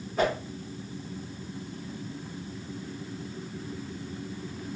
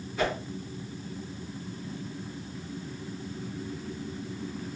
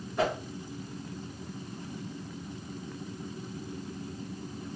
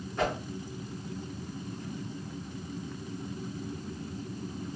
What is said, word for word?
(no speech)